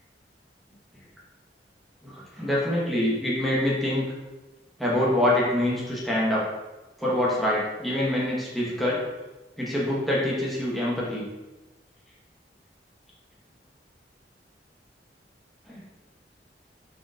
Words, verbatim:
Definitely, it made me think about what it means to stand up for what's right, even when it's difficult. It's a book that teaches you empathy.